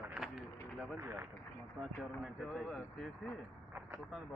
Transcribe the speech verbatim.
level చేయాలి చేసి చూడటానికి